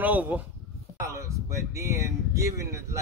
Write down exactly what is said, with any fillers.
over, but then giving it like.